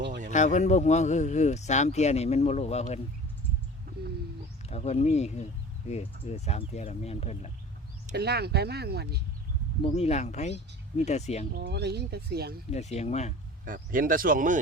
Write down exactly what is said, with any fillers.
ถ้าเพิ่นบ่หัวคือคือสามเทียนี่มันบ่รู้ว่าเพิ่นถ้าเพิ่นมีคือคือคือสามเทียละแม่นเพิ่นล่ะเป็นร่างไผมากวันนี้บ่มีร่างไผมีแต่เสียงอ๋อได้ยินแต่เสียงแต่เสียงมากครับเห็นแต่ช่วงมือ